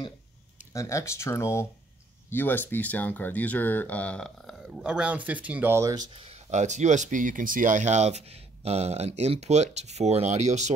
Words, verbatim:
an external U S B sound card. These are uh, around fifteen dollars. Uh, it's U S B. You can see I have uh, an input for an audio source.